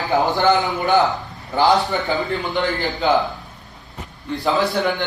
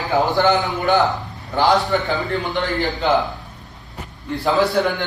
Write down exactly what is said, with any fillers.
అవసరాలను కూడా రాష్ట్ర కమిటీ ముందర ఈ యొక్క ఈ సమస్యలన్నీ